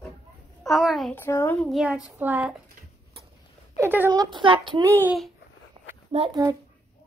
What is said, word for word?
Alright, so yeah, it's flat. It doesn't look flat to me, but the